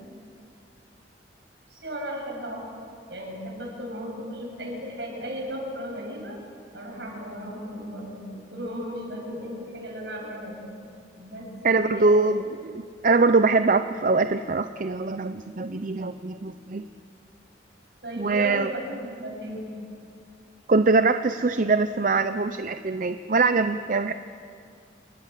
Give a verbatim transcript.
Se أنا أحب أقرأ، يعني أحب أدخل مواقف أشوف أي حاجة أي طاقة غريبة أروح أعملها برضه طول عمري مش فاهمين الحاجة اللي أنا أعملها بس. انا برضو انا برضو بحب اعكف في اوقات الفراغ كده واجرب وصفات جديده وحاجات مختلفه. طيب إيه وكنت أكتر أكلة بتحبيها؟ جربت السوشي ده بس ما عجبهمش الاكل الني ولا عجبني يعني.